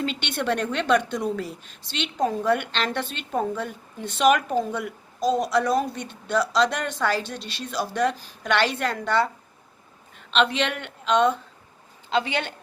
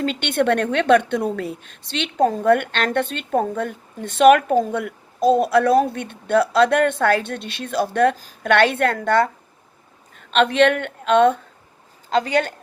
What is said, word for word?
मिट्टी से बने हुए बर्तनों में। Sweet Pongal and the sweet Pongal, salt Pongal along with the other sides dishes of the rice and the avial uh, avial